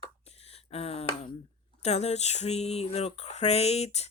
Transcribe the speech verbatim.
um, Dollar Tree little crate.